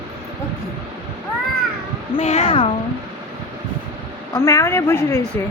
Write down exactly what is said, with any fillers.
ম্যাও ও ম্যাও নিয়ে বসে রয়েছে।